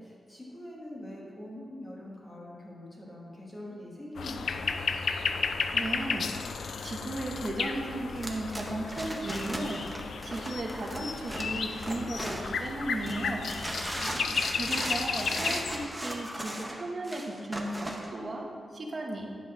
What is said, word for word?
지구에는 왜 봄, 여름, 가을, 겨울처럼 계절이 생기는 걸까요? 네, 지구에 계절이 생기는 가장 큰 이유는 지구의 자전축이 기울어지기 때문이에요. 그래서 하얀빛이 지구 표면에 비추는 속도와 시간이